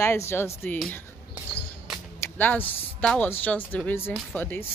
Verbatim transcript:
That is just the that's that was just the reason for this.